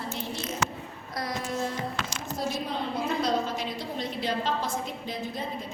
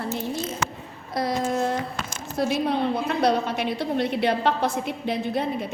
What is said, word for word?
Ini uh, studi mengemukakan bahwa konten YouTube memiliki dampak positif dan juga negatif.